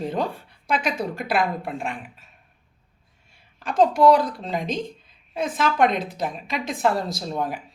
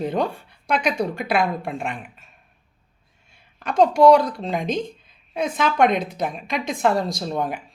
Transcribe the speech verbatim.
பேரும் பக்கத்து ஊருக்கு ட்ராவல் பண்ணுறாங்க. அப்போ போகிறதுக்கு முன்னாடி சாப்பாடு எடுத்துட்டாங்க. கட்டு சாதம்னு சொல்லுவாங்க.